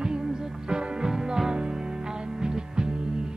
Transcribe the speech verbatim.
dreams are too long and